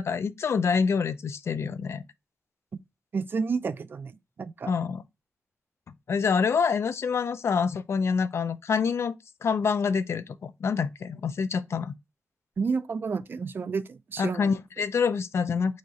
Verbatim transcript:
なんかいつも大行列してるよね。別にだけどね。なんか、うん。えじゃああれは江ノ島のさ、あそこにはなんかあの、カニの看板が出てるとこ。なんだっけ忘れちゃったな。カニの看板なんて江ノ島出てるの知あ、らカニ、ない。レッドロブスターじゃなく